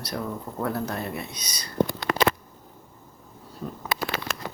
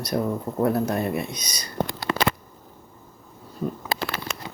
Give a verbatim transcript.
So, kukuha lang tayo guys.